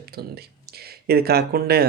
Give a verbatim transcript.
చెప్తుంది. ఇది కాకుండా